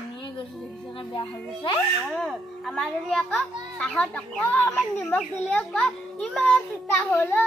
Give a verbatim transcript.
নিয়ে গৈছো দেখিছনে বেয়া হৈ গৈছে আমাৰ যদি আকৌ চাহত অকমান নিমখ দিলেও কয় ইমান তিতা হ'ল